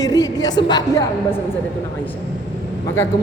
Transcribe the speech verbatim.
diri dia sembahyang bahasa Indonesia itu namanya. Maka